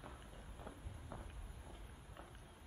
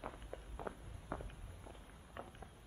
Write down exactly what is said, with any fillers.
(no speech)